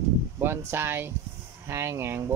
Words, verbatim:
Bonsai hai nghìn